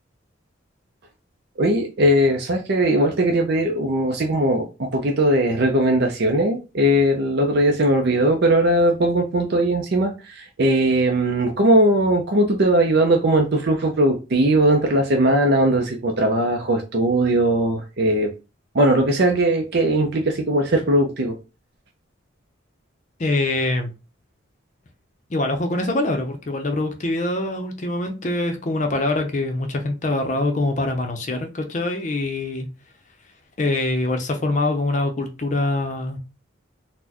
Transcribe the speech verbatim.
Oye, eh, ¿sabes qué? Igual te quería pedir uh, así como un poquito de recomendaciones. Eh, el otro día se me olvidó, pero ahora pongo un punto ahí encima. Eh, ¿cómo, cómo tú te vas ayudando como en tu flujo productivo dentro de la semana, donde así como trabajo, estudio, eh, bueno, lo que sea que, que implique así como el ser productivo? Eh, Igual, ojo con esa palabra, porque igual la productividad últimamente es como una palabra que mucha gente ha agarrado como para manosear, ¿cachai? Y eh, igual se ha formado como una cultura